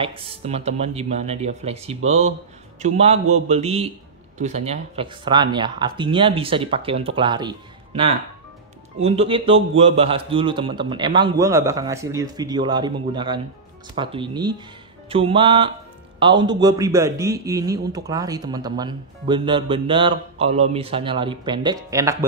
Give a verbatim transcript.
teman-teman, dimana dia fleksibel. Cuma gue beli tulisannya flex run ya, artinya bisa dipakai untuk lari. Nah, untuk itu gue bahas dulu teman-teman. Emang gue nggak bakal ngasih lihat video lari menggunakan sepatu ini. Cuma uh, untuk gue pribadi ini untuk lari teman-teman. Bener-bener kalau misalnya lari pendek enak banget.